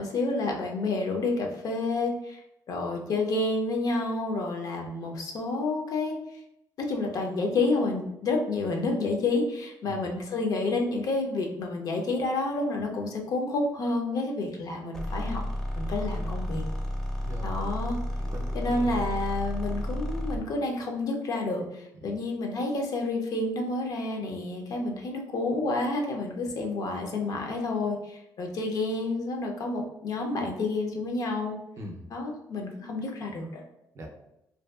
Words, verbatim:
Xíu là bạn bè rủ đi cà phê, rồi chơi game với nhau, rồi làm một số cái nói chung là toàn giải trí hông à, rất nhiều hình thức giải trí. Mà mình suy nghĩ đến những cái việc mà mình giải trí đó đó, lúc nào nó cũng sẽ cuốn hút hơn với cái việc là mình phải học, mình phải làm công việc. Rồi, Đó, cho mình nên là mình cũng mình cứ đang không dứt ra được. Tự nhiên mình thấy cái series phim nó mới ra nè, cái mình thấy nó cuốn quá, cái mình cứ xem hoài, xem mãi thôi. Rồi chơi game, xong rồi có một nhóm bạn chơi game chung với nhau. ừm, Đó, mình cứ không dứt ra được đó.